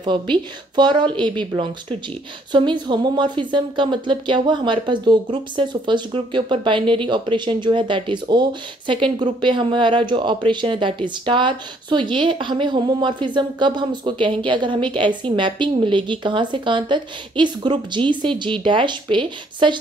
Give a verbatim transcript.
for B for all A B belongs to G. So means homomorphism का मतलब क्या हुआ, हमारे पास दो ग्रुप्स है. सो फर्स्ट ग्रुप के ऊपर बाइनरी ऑपरेशन जो है that is O, second group पे हमारा जो ऑपरेशन है दैट इज स्टार. सो ये हमें होमोमॉर्फिज्म कब हम उसको कहेंगे, अगर हमें एक ऐसी मैपिंग मिलेगी कहां से कहां तक, इस ग्रुप G से G डैश पे सच